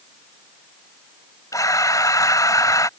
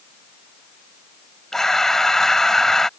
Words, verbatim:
(no speech)